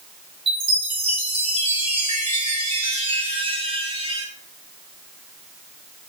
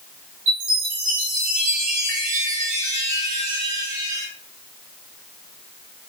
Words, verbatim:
(no speech)